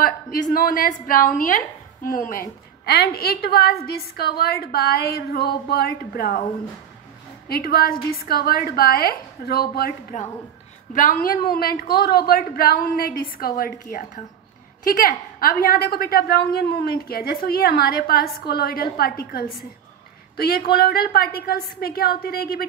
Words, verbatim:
is known as Brownian movement, and it was discovered by Robert Brown. It was discovered by Robert Brown. Brownian movement को Robert brown ने discovered किया था। ठीक है, अब यहाँ देखो बेटा ब्राउनियन मूवमेंट किया, जैसे ये हमारे पास कोलोइडल पार्टिकल्स है, तो ये कोलोइडल पार्टिकल्स में क्या होती रहेगी बेटा,